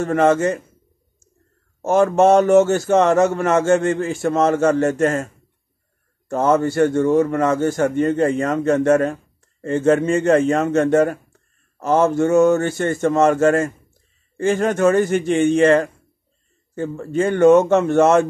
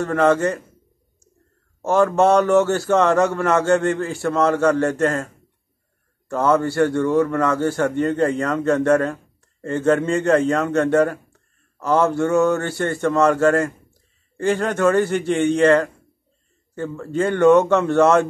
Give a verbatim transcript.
बना के, और बाद लोग इसका अरग बना के भी इस्तेमाल कर लेते हैं। तो आप इसे ज़रूर बना के सर्दियों के अय्याम के अंदर एक गर्मियों के अय्याम के अंदर आप ज़रूर इसे इस्तेमाल करें। इसमें थोड़ी सी चीज़ ये है कि जिन लोगों का मिजाज